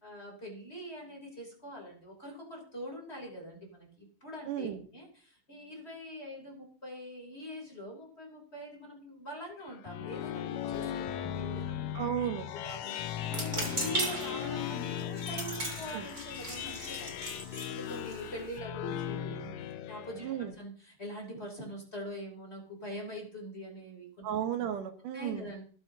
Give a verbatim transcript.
ఆహ్, పెళ్లి అనేది చేసుకోవాలండి. ఒకరికొకరు తోడుండాలి గదండీ మనకి. ఇప్పుడంటే హ్మ్. ఈ ఇరవై ఐదు, ముప్పై ఈ ఏజ్‌లో ముప్పై ముప్పై ఐదు మనం బలంగా ఉంటాం. ఏదో ఒకటి చేసుకుందాం, పెళ్ళికి అవును. వెళ్దాము. పెళ్ళిలో కావడం అనేది టైం హ్మ్. కోఆర్డినేషన్ చాలా మంచిదండి. కొన్ని పెళ్ళిళ్ళ రోజు అపోజిట్ హ్మ్. పర్సన్ ఎలాంటి పర్సన్ ఒస్తాడో ఏమో నాకు భయమైతుంది అనేవి కొన్ని అవునవును. ఉంటాయి హ్మ్. గదండీ.